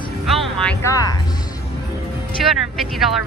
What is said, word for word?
Oh my gosh. two hundred fifty dollars